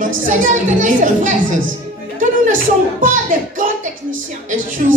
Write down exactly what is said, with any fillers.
Seigneur, in the name of Jesus. Que nous ne sommes pas des grands techniciens. It's true.